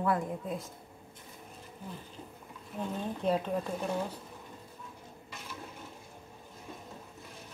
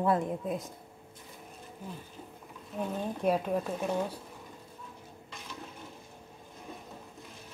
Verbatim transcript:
ya guys. Nah, ini diaduk-aduk terus.